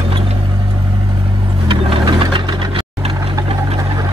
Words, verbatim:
(no speech)